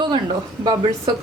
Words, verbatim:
കണ്ടോ ബബിൾസ് ഒക്കെ